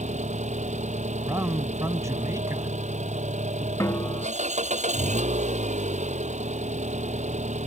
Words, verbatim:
From, from Jamaica.